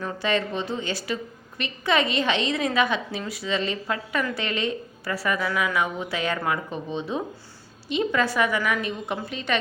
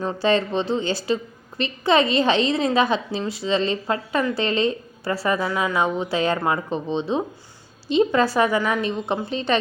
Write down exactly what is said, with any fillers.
ನೋಡ್ತಾ ಇರ್ಬೋದು ಎಷ್ಟು ಕ್ವಿಕ್ಕಾಗಿ ಐದರಿಂದ ಹತ್ತು ನಿಮಿಷದಲ್ಲಿ ಪಟ್ ಅಂತೇಳಿ ಪ್ರಸಾದನ ನಾವು ತಯಾರು ಮಾಡ್ಕೋಬೋದು. ಈ ಪ್ರಸಾದನ ನೀವು ಕಂಪ್ಲೀಟಾಗಿ